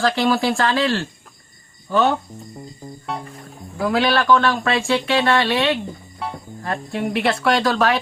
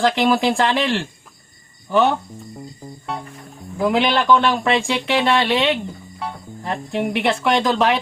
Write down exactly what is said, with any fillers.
sa Kimuntin Channel. Oh, bumili lang ako ng fried chicken na leeg. At yung bigas ko, idol, bahit